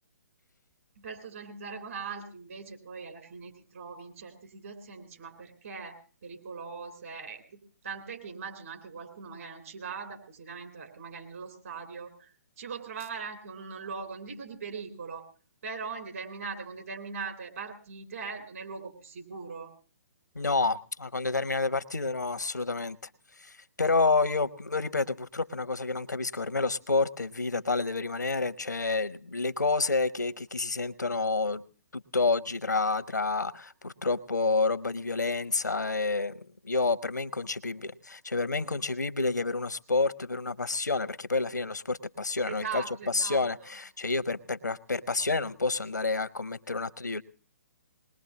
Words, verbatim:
Per socializzare con altri invece poi alla fine ti trovi in certe situazioni e dici ma perché pericolose? Tant'è che immagino anche qualcuno magari non ci vada appositamente perché magari nello stadio ci può trovare anche un luogo, non dico di pericolo, però in determinate, con determinate partite non è il luogo più sicuro. No, con determinate partite no, assolutamente. Però io ripeto, purtroppo è una cosa che non capisco. Per me lo sport è vita, tale deve rimanere. Cioè, le cose che, che- che si sentono tutt'oggi tra, tra purtroppo roba di violenza, e io, per me è inconcepibile. Cioè, per me è inconcepibile che per uno sport, per una passione, perché poi alla fine lo sport è passione, no? Il calcio è Esatto, passione. esatto. Cioè, io per, per per- per passione non posso andare a commettere un atto di violenza